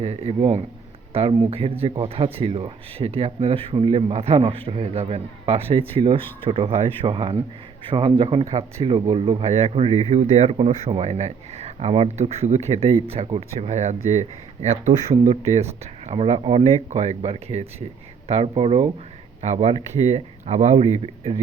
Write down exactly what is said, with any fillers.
এবং তার মুখের যে কথা ছিল সেটি আপনারা শুনলে মাথা নষ্ট হয়ে যাবেন। পাশেই ছিল ছোট ভাই সোহান। সোহান যখন খাচ্ছিল বলল, ভাইয়া এখন রিভিউ দেওয়ার কোনো সময় নাই, আমার তো শুধু খেতেই ইচ্ছা করছে ভাইয়া, যে এত সুন্দর টেস্ট। আমরা অনেক কয়েকবার খেয়েছি, তারপরেও আবার খেয়ে আবার রিভিউ